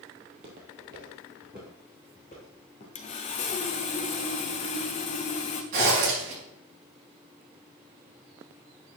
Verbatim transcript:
(no speech)